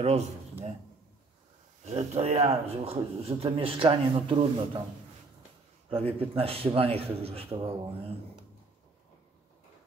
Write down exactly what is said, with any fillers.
rozwód, nie? Że to ja, że, że to mieszkanie, no trudno tam. Prawie piętnaście baniek to kosztowało, nie?